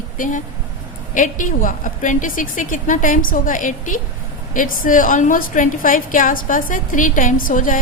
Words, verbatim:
देखते हैं। अस्सी हुआ, अब छब्बीस से कितना टाइम्स होगा अस्सी, इट्स ऑलमोस्ट पच्चीस के आसपास है, थ्री टाइम्स हो जाएगा।